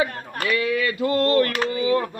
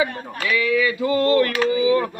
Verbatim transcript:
Day to you.